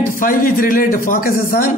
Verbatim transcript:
five is related focuses on